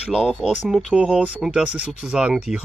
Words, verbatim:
Schlauch aus dem Motor raus und das ist sozusagen die